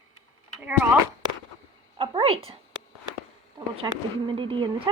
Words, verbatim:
They are all upright. Double check the humidity in the